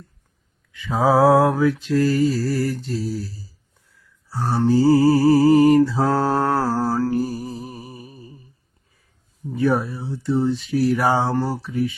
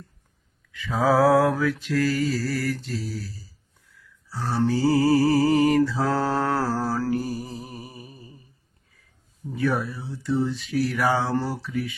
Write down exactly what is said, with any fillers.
সব চেয়ে যে আমি ধনী। জয় তু শ্রীরামকৃষ্ণ।